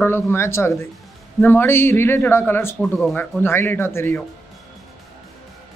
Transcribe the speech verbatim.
ஓரளவுக்கு மேட்ச் ஆகுது. இந்த மாதிரி ரிலேட்டடாக கலர்ஸ் போட்டுக்கோங்க, கொஞ்சம் ஹைலைட்டாக தெரியும்.